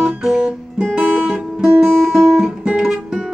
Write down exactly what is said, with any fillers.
(no speech)